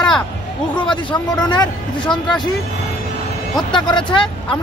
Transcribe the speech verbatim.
তারা উগ্রবাদী সংগঠনের কিছু সন্ত্রাসী হত্যা করেছে। আমরা